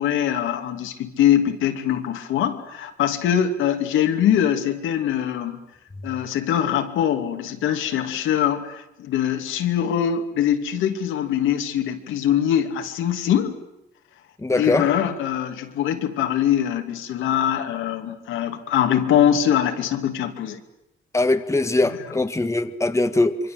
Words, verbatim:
pourrait euh, en discuter peut-être une autre fois, parce que euh, j'ai lu euh, certaines, euh, euh, certains rapports de certains chercheurs de, sur euh, des études qu'ils ont menées sur des prisonniers à Sing Sing. D'accord. Euh, je pourrais te parler euh, de cela euh, euh, en réponse à la question que tu as posée. Avec plaisir, quand tu veux. À bientôt.